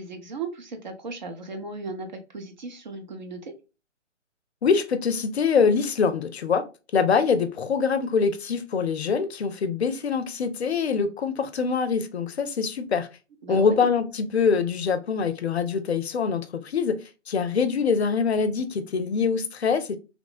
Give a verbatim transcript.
Des exemples où cette approche a vraiment eu un impact positif sur une communauté? Oui, je peux te citer euh, l'Islande, tu vois. Là-bas, il y a des programmes collectifs pour les jeunes qui ont fait baisser l'anxiété et le comportement à risque. Donc ça, c'est super. On Bah ouais. reparle un petit peu euh, du Japon avec le Radio Taiso en entreprise, qui a réduit les arrêts maladie qui étaient liés au stress